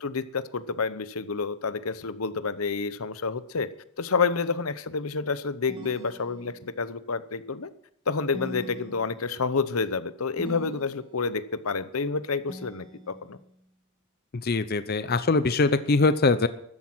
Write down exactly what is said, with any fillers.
একটু ডিসকাস করতে পারেন বিষয়গুলো। তাদেরকে আসলে বলতে পারেন যে, এই, এই সমস্যা হচ্ছে। তো সবাই মিলে যখন একসাথে বিষয়টা আসলে দেখবে বা সবাই মিলে একসাথে কাজগুলো করার ট্রাই করবে, তখন দেখবেন যে এটা কিন্তু অনেকটা সহজ হয়ে যাবে। তো এইভাবে কিন্তু আসলে করে দেখতে পারেন। তো এইভাবে ট্রাই করছিলেন নাকি কখনো? জি, জি, জি। আসলে বিষয়টা কি হয়েছে যে